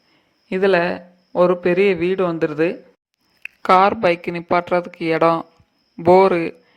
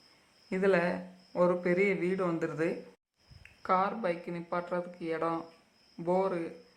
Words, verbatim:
இதில் ஒரு பெரிய வீடு வந்துடுது. கார் பைக்கு நிப்பாட்டுறதுக்கு இடம், போரு